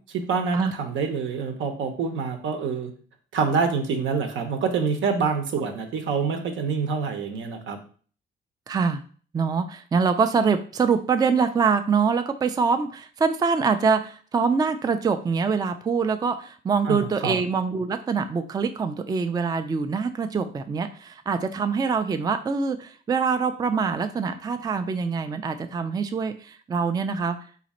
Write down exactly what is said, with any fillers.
คิดว่าน่าจะทำได้เลย เออ พอ พอพูดมาก็ เออ ทำได้จริง ๆ นั่นแหละครับ มันก็จะมีแค่บางส่วนน่ะที่เขาไม่ค่อยจะนิ่งเท่าไร อย่างเงี้ยนะครับ ค่ะ เนาะ งั้นเราก็สเร็บ สรุปประเด็นหลัก ๆ เนาะ แล้วก็ไปซ้อมสั้น ๆ อาจจะซ้อมหน้ากระจก อย่างเงี้ย เวลาพูด แล้วก็มองอา ดูตัครวเัอง บ มองดูลักษณะบุคลิกของตัวเองเวลาอยู่หน้ากระจก แบบเนี้ย อาจจะทำให้เราเห็นว่า เออ เวลาเราประหม่าลักษณะท่าทางเป็นยังไง มันอาจจะทำให้ช่วยเราเนี่ยนะคะ